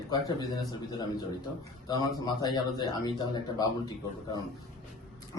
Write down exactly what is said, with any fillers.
কয়েকটা বিজনেসের ভিতরে আমি জড়িত, তো আমার মাথায় গেল যে আমি তাহলে একটা বাবুল টি করবো, কারণ